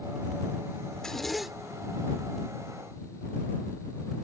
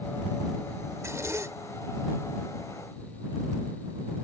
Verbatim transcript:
(no speech)